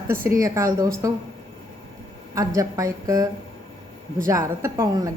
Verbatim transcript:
ਸਤਿ ਸ੍ਰੀ ਅਕਾਲ ਦੋਸਤੋ, ਅੱਜ ਆਪਾਂ ਇੱਕ ਬੁਝਾਰਤ ਪਾਉਣ ਲੱਗੇ